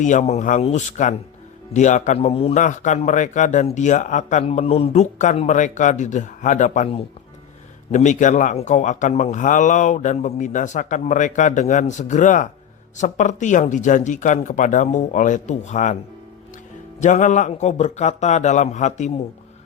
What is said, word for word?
yang menghanguskan. Dia akan memunahkan mereka dan dia akan menundukkan mereka di hadapanmu. Demikianlah engkau akan menghalau dan membinasakan mereka dengan segera, seperti yang dijanjikan kepadamu oleh Tuhan. Janganlah engkau berkata dalam hatimu,